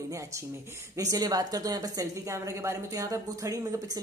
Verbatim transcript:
अच्छी में। वैसे चलिए बात करते हैं यहाँ पे सेल्फी कैमरा के बारे में। तो यहाँ पे वो थर्टी मेगापिक्सल